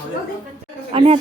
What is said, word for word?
आणि